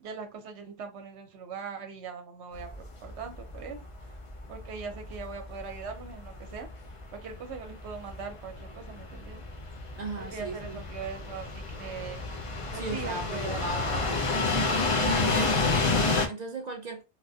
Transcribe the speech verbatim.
ya las cosas ya se están poniendo en su lugar y ya no me voy a preocupar tanto por eso, porque ya sé que ya voy a poder ayudarlos en lo que sea. Cualquier cosa yo les puedo mandar, cualquier cosa, ¿me entendés? Ajá, sí. Hacer eso, que eso, así que... Sí, sí, está preocupado. Entonces cualquier